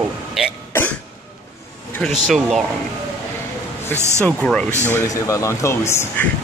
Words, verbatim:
Because they're so long. They're so gross. You know what they say about long toes?